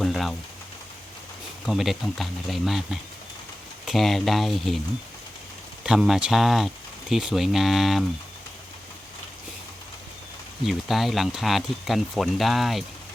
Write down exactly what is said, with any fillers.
คนเราก็ไม่ได้ต้องการอะไรมากนะแค่ได้เห็นธรรมชาติที่สวยงามอยู่ใต้หลังคาที่กันฝนได้